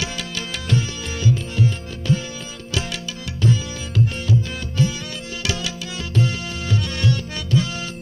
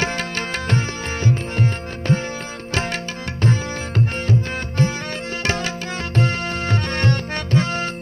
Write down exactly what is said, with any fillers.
(no speech)